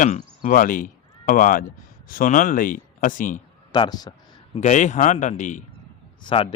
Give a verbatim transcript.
ਵਾਲੀ ਆਵਾਜ਼ ਸੁਣਨ ਲਈ ਅਸੀਂ ਤਰਸ ਗਏ ਹਾਂ ਡੰਡੀ। ਸਾਡੇ